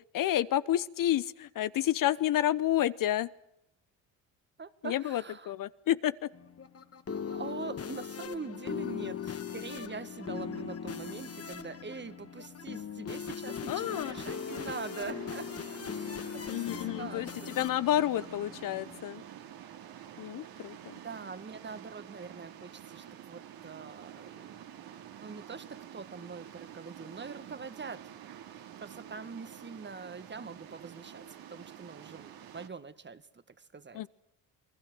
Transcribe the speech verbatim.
Эй, попустись, э, ты сейчас не на работе. Не было такого? А, на самом деле нет. Скорее, я себя ловлю на том моменте, когда: "Эй, попустись, тебе сейчас ничего А. решать не надо". Мгм, мгм. То Да. есть у тебя наоборот получается. Ну, круто. Да, мне наоборот, наверное, хочется, чтобы вот, ам, ну, не то, что кто-то мною руководил, но и руководят. Просто там не сильно я могу повозмущаться, потому что, ну, уже моё начальство, так М. сказать.